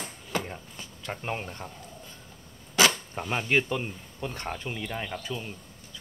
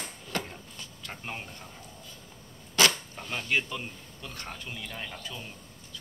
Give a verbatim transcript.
นี่ครับชักน่องนะครับสามารถยืดต้นต้นขาช่วงนี้ได้ครับช่วง